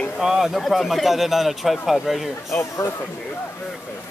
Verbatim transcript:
Oh, no problem. I got it on a tripod right here. Oh, perfect, dude. Perfect.